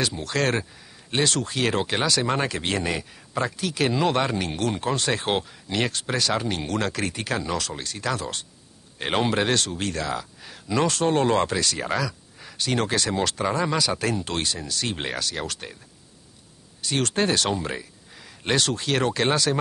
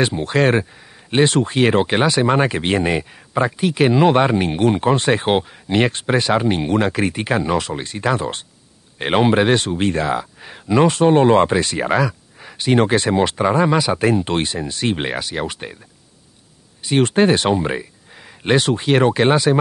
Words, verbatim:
es mujer, le sugiero que la semana que viene practique no dar ningún consejo ni expresar ninguna crítica no solicitados. El hombre de su vida no solo lo apreciará, sino que se mostrará más atento y sensible hacia usted. Si usted es hombre, le sugiero que la semana